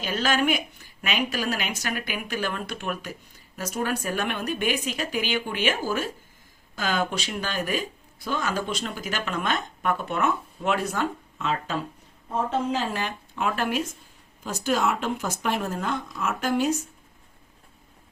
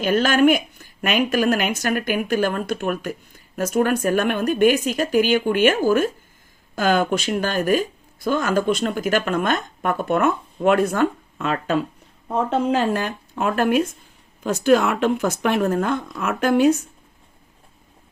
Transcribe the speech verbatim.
எல்லாருமே நைன்த்துலேருந்து ninth standard tenth eleventh twelfth இந்த students எல்லாமே வந்து பேசிக்காக தெரியக்கூடிய ஒரு கொஷின் தான் இது. ஸோ அந்த கொஷினை பற்றி தான் இப்போ நம்ம பார்க்க போகிறோம். வாட் இஸ் ஆன் ஆட்டம்? ஆட்டம்னா என்ன? ஆட்டம் is first atom first point வந்துன்னா ஆட்டம் இஸ்